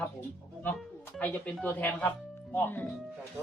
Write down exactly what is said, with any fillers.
ครับผมเนาะใครจะเป็นตัวแทนครับมอบ